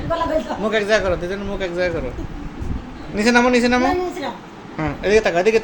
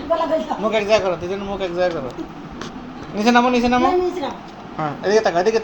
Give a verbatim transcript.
মুখ এক জায়গা করো, দুজন মুখ এক জায়গা করো। নিচে নামো, নিচে নামো। হ্যাঁ, এদিকে তাকাও, এদিকে